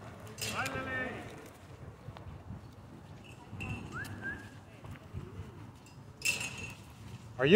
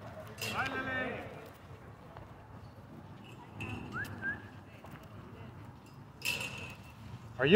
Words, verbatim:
Are you